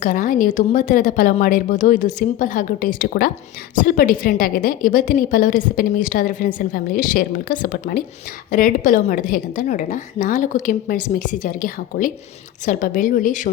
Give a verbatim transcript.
ನೀವು ತುಂಬ ಥರದ ಪಲಾವ್ ಮಾಡಿರ್ಬೋದು. ಇದು ಸಿಂಪಲ್ ಹಾಗೂ ಟೇಸ್ಟ್ ಕೂಡ ಸ್ವಲ್ಪ ಡಿಫ್ರೆಂಟ್ ಆಗಿದೆ. ಇವತ್ತಿನ ಈ ಪಲಾವ್ ರೆಸಿಪಿ ನಿಮಗೆ ಇಷ್ಟ ಆದರೆ ಫ್ರೆಂಡ್ಸ್ ಆ್ಯಂಡ್ ಫ್ಯಾಮಿಲಿಗೆ ಶೇರ್ ಮೂಲಕ ಸಪೋರ್ಟ್ ಮಾಡಿ. ರೆಡ್ ಪಲಾವ್ ಮಾಡೋದು ಹೇಗಂತ ನೋಡೋಣ. ನಾಲ್ಕು ಕೆಂಪು ಮೆಣಸು ಮಿಕ್ಸಿ ಜಾರ್ಗೆ ಹಾಕ್ಕೊಳ್ಳಿ. ಸ್ವಲ್ಪ ಬೆಳ್ಳುಳ್ಳಿ,